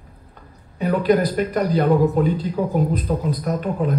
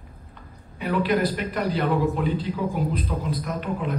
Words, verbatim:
En lo que respecta al diálogo político con gusto constato con la